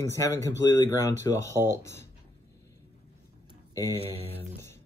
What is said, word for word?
Things haven't completely ground to a halt, and